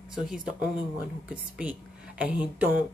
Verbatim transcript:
So he's the only one who could speak. And he don't